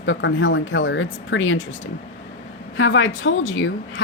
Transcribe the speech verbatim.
book on Helen Keller. It's pretty interesting. Have I told you how